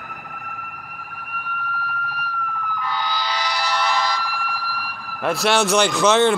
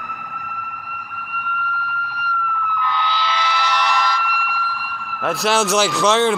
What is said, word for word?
That sounds like fire.